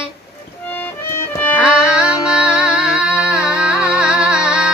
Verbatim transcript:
(no speech)